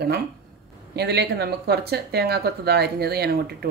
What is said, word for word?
ഇതിലേക്ക് നമുക്ക് കുറച്ച് തേങ്ങാക്കൊത്ത് അരിഞ്ഞത് ഞാൻ അങ്ങോട്ട് ഇട്ടു